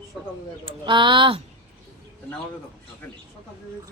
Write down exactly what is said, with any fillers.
আহ